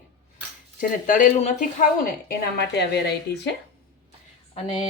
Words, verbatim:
જેને તળેલું નથી ખાવું ને એના માટે આ વેરાયટી છે. અને